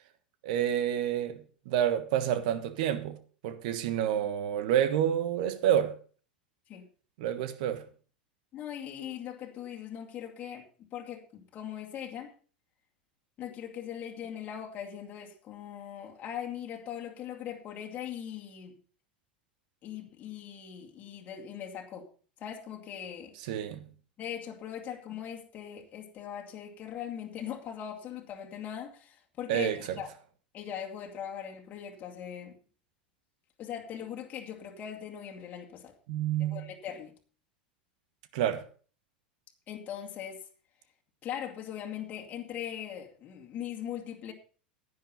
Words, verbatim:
eh, dar, pasar tanto tiempo, porque si no, luego es peor, Sí. luego es peor. No, y, y lo que tú dices, no quiero que, porque como es ella, no quiero que se le llene la boca diciendo es como, ay, mira todo lo que logré por ella y, y, y, y, de- y me sacó, ¿sabes? Como que, Sí, de hecho, aprovechar como este, este bache de que realmente no ha pasado absolutamente nada, porque eh, ella, exacto. ella dejó de trabajar en el proyecto hace, o sea, te lo juro que yo creo que desde noviembre del año pasado, dejó de meterle. Claro, Entonces... Claro, pues obviamente entre mis múltiples